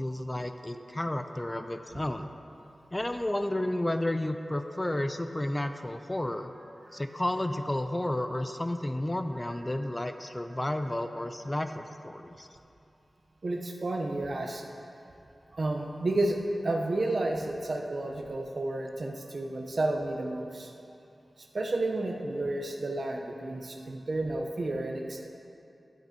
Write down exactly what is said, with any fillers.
feels like a character of its own. And I'm wondering whether you prefer supernatural horror, psychological horror, or something more grounded like survival or slasher stories. Well, it's funny you ask, um, because I've realized that psychological horror tends to unsettle me the most, especially when it blurs the line between internal fear and